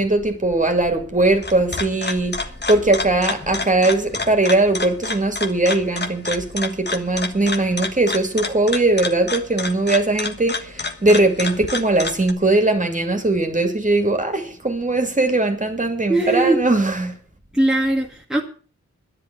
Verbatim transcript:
tipo al aeropuerto, así, porque acá, acá es, para ir al aeropuerto es una subida gigante, entonces como que toman, me imagino que eso es su hobby de verdad, porque uno ve a esa gente de repente como a las cinco de la mañana subiendo eso y yo digo, ay, ¿cómo se levantan tan temprano? Claro,